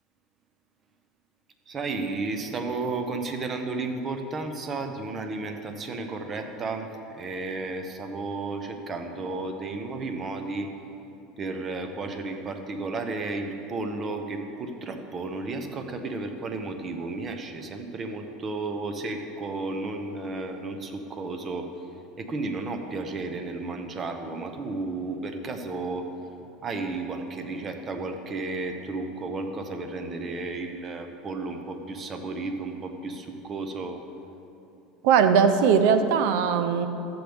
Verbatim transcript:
Sai, stavo considerando l'importanza di un'alimentazione corretta e stavo cercando dei nuovi modi per cuocere in particolare il pollo che purtroppo non riesco a capire per quale motivo mi esce sempre molto secco, non, eh, non succoso e quindi non ho piacere nel mangiarlo. Ma tu per caso hai qualche ricetta, qualche trucco, qualcosa per rendere il pollo un po' più saporito, un po' più succoso? Guarda, sì, in realtà.